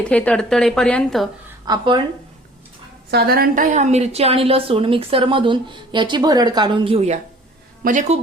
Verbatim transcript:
इथे तडतडेपर्यंत आपण साधारणतः ह्या मिरची आणि लसूण मिक्सर मधून याची भरड काढून घेऊया. म्हणजे खूप